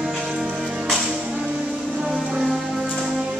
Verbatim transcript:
(no speech)